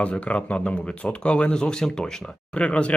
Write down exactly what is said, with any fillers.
показує кратно одному відсотку, але не зовсім точно. При розряді